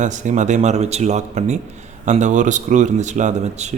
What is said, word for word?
same அதே மாதிரி வச்சு லாக் பண்ணி அந்த ஒரு ஸ்க்ரூ இருந்துச்சுல அதை வச்சு